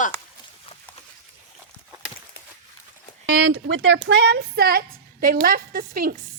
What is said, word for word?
up. And with their plan set, they left the Sphinx.